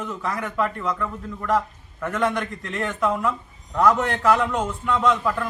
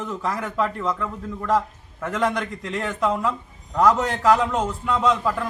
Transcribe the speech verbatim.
Congress party వక్రబుద్ధిని కూడా ప్రజలందరికీ తెలియజేస్తా ఉన్నాం. రాబోయే కాలంలో హుస్నాబాద్ పట్టణం